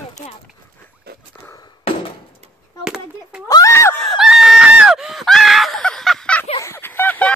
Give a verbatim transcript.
Okay.